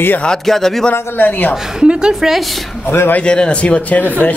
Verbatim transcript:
ये हाथ क्या अभी बना कर ला रही हैं आप? बिल्कुल फ्रेश। अबे भाई तेरे नसीब अच्छे हैं, फ्रेश